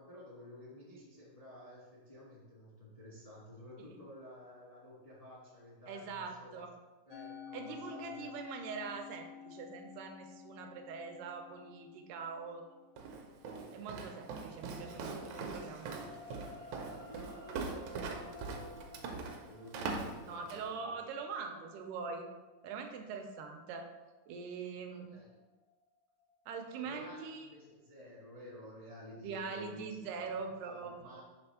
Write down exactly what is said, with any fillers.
Però da quello che mi dici sembra effettivamente molto interessante, Sì. soprattutto la la doppia faccia che dà Esatto. all'inscioglas eh, È no, divulgativo in assolutamente. maniera semplice, senza nessuna pretesa politica o è molto semplice, mi piace molto quel programma. Devo No, te lo assolutamente te lo mando se vuoi, veramente interessante. Va Ehm, bene. altrimenti Reality invece zero, vero? Reality Reality zero zero, pro format